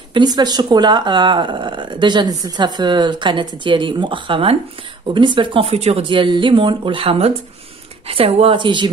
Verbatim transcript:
بالنسبه للشوكولا آه ديجا نزلتها في القناه ديالي مؤخرا. وبالنسبه للكونفيتور ديال الليمون والحامض حتى هو تيجي